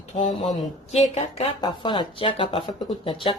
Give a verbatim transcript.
Toma mukieka ka parfois na tiaka parfois pe kuti na tiaka